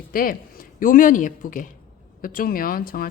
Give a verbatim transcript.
때 요 면이 예쁘게, 요쪽 면 정확히